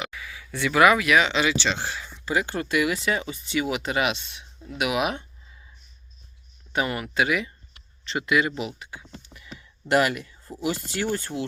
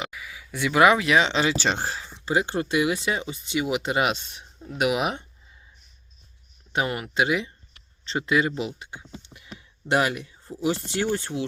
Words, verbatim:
Зібрав я речах. Прикрутилися ось ці от раз, два, там вон три, чотири болтика. Далі, ось ці ось вушки.